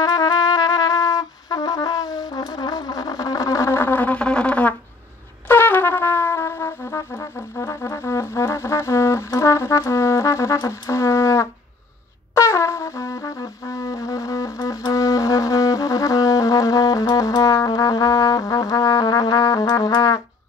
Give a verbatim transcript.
(no speech)